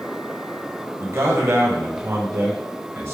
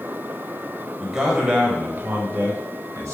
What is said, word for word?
We gathered out on the palm deck